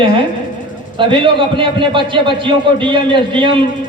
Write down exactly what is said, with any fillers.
हैं। सभी लोग अपने अपने बच्चे बच्चियों को डीएम एसडीएम